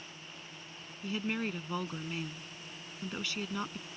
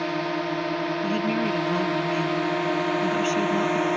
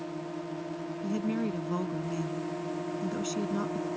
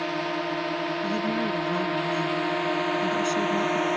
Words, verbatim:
He had married a vulgar man, and though she had not